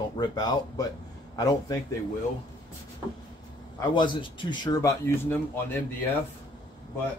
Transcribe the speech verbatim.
don't rip out, but I don't think they will. I wasn't too sure about using them on M D F, but